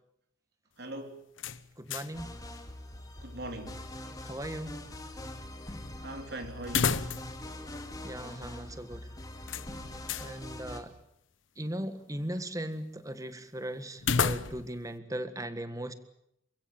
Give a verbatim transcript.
Hello, Good morning. good morning. How are you? I'm fine. How are you? Yeah, I'm also good. And uh, you know, inner strength refers uh, to the mental and emotional